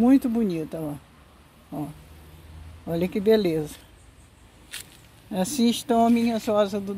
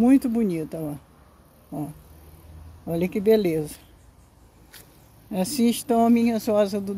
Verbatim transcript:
Muito bonita, ó. Ó. Olha que beleza. Assim estão as minhas rosas do